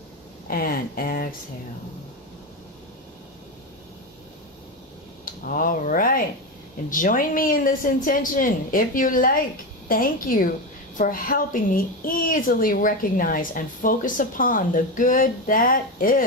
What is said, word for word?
And exhale. All right. And join me in this intention if you like. Thank you for helping me easily recognize and focus upon the good that is.